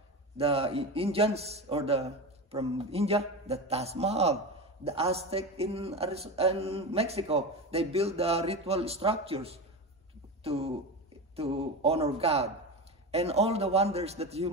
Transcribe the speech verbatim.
the Indians or the from India, the Taj Mahal. The Aztec in, in Mexico, they build the ritual structures to, to honor God. And all the wonders that you